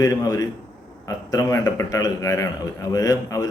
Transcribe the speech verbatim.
പേരും അവർ അത്ര വേണ്ടപ്പെട്ട ആൾക്കാരാണ്. അവർ അവർ